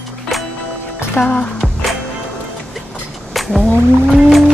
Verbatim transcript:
来た。おー。